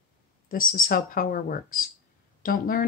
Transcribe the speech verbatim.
This is how power works. Don't learn